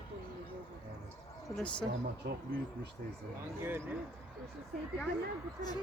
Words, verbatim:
Burası. Ama çok büyükmüş teyze. Hangi yönü?